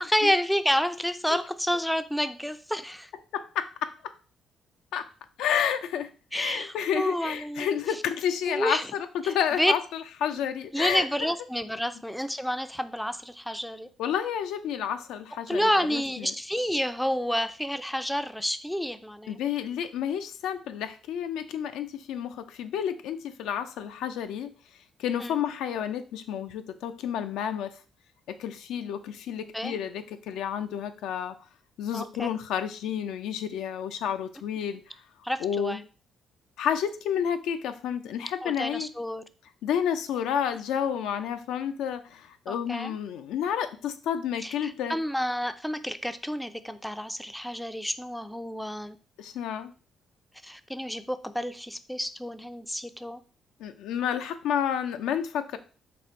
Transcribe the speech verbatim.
تخيّل فيك عرفت لابسة ورقة شجرة وتنقّص. أوه عليَّ. قالت لي: "شنو العصر؟" قُلت لها: بيت "العصر الحجري." لا، لا بالرسمي، بالرسمي، أنتِ معناها تحبّي العصر الحجري. والله يعجبني العصر الحجري اقنعني بالرسمي. إيش فيه هو فيه الحجر إيش فيه معناها؟ باهي لأ ماهيش simple الحكاية ما كيما أنتِ في مخّك، في بالِك أنتِ في العصر الحجري كانوا إمم، فما حيوانات مش موجودة توا كيما الماموث، هاك الفيل وهاك الفيل إيه، الكبير هذاكك اللي عنده هاكا زوز أوكي، قرون خارجين ويجري وشعره طويل، عرفته أي، وحاجات كي من هكاكا فهمت، نحب نعي وديناصور، ديناصورات جو معناها فهمت، أوكي. آمم، نعر تصطاد ماكلتك. فما فما كالكرتون هاذاك متاع العصر الحجري شنو هو؟ شنو؟ كانوا يجيبوه قبل في سبيس تون هاني نسيتو. م ما الحق ما ما نتفكر.